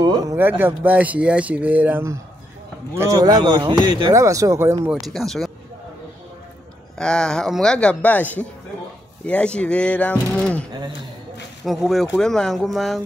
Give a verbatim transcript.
Mugagga bashi ya kibeeramu. Kati olaba olaba so okole mboti kanso. Ah omugagga bashi ya kibeeramu. Mukube okube mangu mangu.